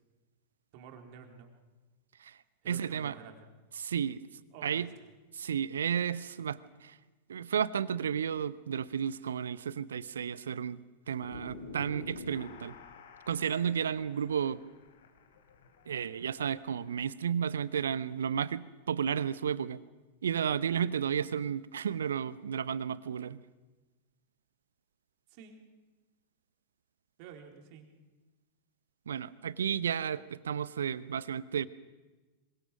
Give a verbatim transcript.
Tomorrow Never Know. El Ese último de tema, Metallica. sí, Oh, ahí sí, es bas- fue bastante atrevido de los Beatles como en el sesenta y seis hacer un tema tan experimental. Considerando que eran un grupo, eh, ya sabes, como mainstream, básicamente eran los más populares de su época. Y debatiblemente todavía son uno de los- de las bandas más populares. sí, debo decir que sí. Bueno, aquí ya estamos eh, básicamente